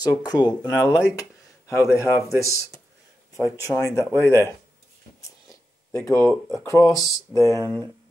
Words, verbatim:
So cool. And I like how they have this, if I try that way there, they go across, then